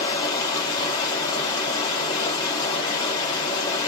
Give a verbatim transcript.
(no speech)